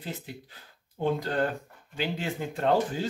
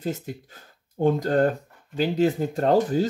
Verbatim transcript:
befestigt. Und äh, wenn das nicht drauf ist,